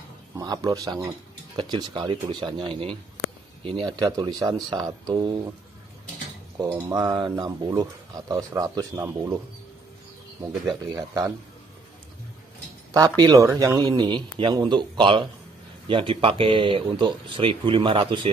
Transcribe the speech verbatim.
Maaf lor, sangat kecil sekali tulisannya ini. Ini ada tulisan satu koma enam nol atau seratus enam puluh. Mungkin tidak kelihatan. Tapi lor, yang ini yang untuk call yang dipakai untuk seribu lima ratus